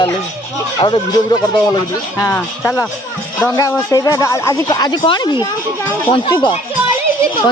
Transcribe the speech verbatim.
Video video करदा भल लगे। हां चलो डंगा बसैबे। आज आज कोन की पंचुक